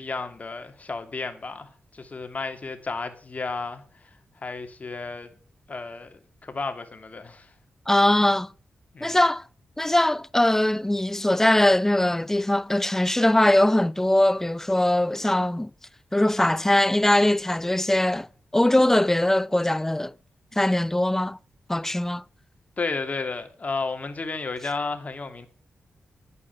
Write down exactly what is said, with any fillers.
一样的小店吧，就是卖一些炸鸡啊，还有一些呃 kebab 什么的。啊，那嗯，像那像呃，你所在的那个地方呃城市的话，有很多，比如说像比如说法餐、意大利菜，就一些欧洲的别的国家的饭店多吗？好吃吗？对的对的，呃，我们这边有一家很有名